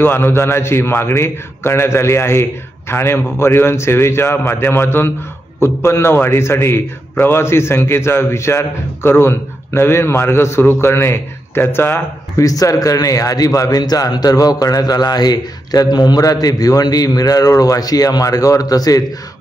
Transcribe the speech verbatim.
अनुदानाची मागणी करण्यात आली आहे। ठाणे परिवहन सेवेच्या माध्यमातून उत्पन्न वाढीसाठी प्रवासी संख्येचा विचार करून नवीन मार्ग सुरू करणे, त्याचा विस्तार करणे आदी बाबींचा अंतर्भाव करण्यात आला आहे। त्यात मुंब्रा ते भिवंडी, मीरा रोड, वाशी या मार्गावर तसेच